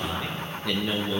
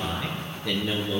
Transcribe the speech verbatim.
Then